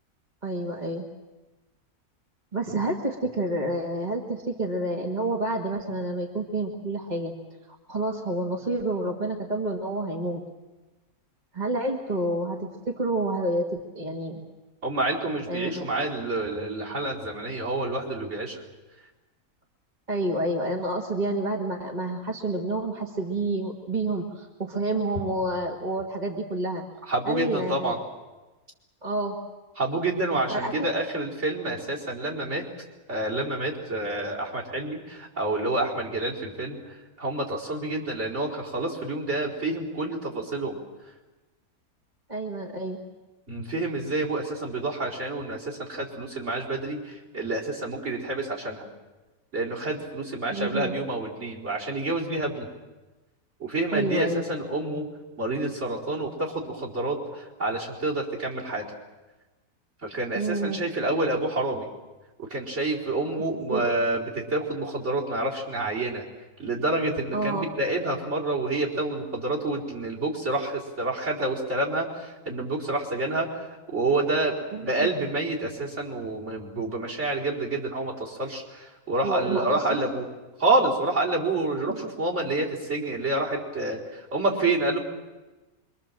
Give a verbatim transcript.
ايوه ايوه. بس هل تفتكر هل تفتكر ان هو بعد مثلا لما يكون فين كل حاجه، خلاص هو نصيبه وربنا كتب له ان هو هيموت، هل عيلته هتفتكره وهت... يعني هم عيلته مش بيعيشوا معاه آه، ال- ال- الحلقه الزمنيه، هو لوحده اللي بيعيشها. ايوه ايوه، انا اقصد يعني بعد ما ما حسوا ان ابنهم حس بيه بيهم وفهمهم و- والحاجات دي كلها، حبوه هل جدا طبعا. اه حبوه جدا، وعشان اكيد. كده اخر الفيلم اساسا لما مات، آه لما مات آه احمد حلمي، او اللي هو احمد جلال في الفيلم، هم اتأثروا بيه جدا لان هو كان خلاص في اليوم ده فهم كل تفاصيلهم. ايوه ايوه. م، فهم ازاي ابوه اساسا بيضحي عشانه، وانه اساسا خد فلوس المعاش بدري اللي اساسا ممكن يتحبس عشانها، لانه خد فلوس المعاش قبلها مهم. بيوم او اتنين وعشان يجوز بيها ابنه. وفهم قد ايوه ايه ايوه. اساسا امه مريضة سرطان وبتاخد مخدرات علشان تقدر تكمل حياتها. فكان اساسا مم. شايف الاول ابوه حرامي، وكان شايف امه م- بتاخد مخدرات ما يعرفش انها عينه، لدرجه انه كان اه. بيراقبها في مره وهي بتاخد المخدرات، وان البوكس راح راح خدها واستلمها، ان البوكس راح سجنها. وهو ده مم. بقلب ميت اساسا وم- وبمشاعر جامده جدا، هو ما توصلش. وراح ما قال ما راح قال تأثرش. لابوه خالص، وراح قال لابوه روح شوف ماما اللي هي في السجن، اللي هي راحت، آه، امك فين؟ قال له